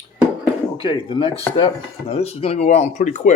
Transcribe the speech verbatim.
Okay, the next step, now this is going to go out pretty quick.